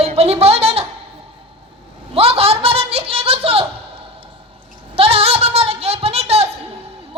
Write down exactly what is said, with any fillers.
पनि बोल्दैन म घरबाट निक्लेको छु तर अब मलाई केही पनि डर छैन